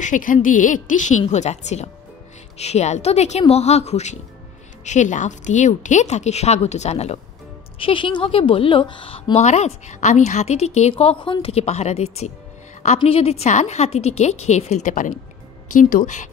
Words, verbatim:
সেখান দিয়ে একটি সিংহ যাচ্ছিল। শিয়াল তো দেখে মহা খুশি, সে লাফ দিয়ে উঠে তাকে স্বাগত জানালো। সে সিংহকে বলল, মহারাজ, আমি হাতিটিকে কখন থেকে পাহারা দিচ্ছি, আপনি যদি চান হাতিটিকে খেয়ে ফেলতে পারেন, কিন্তু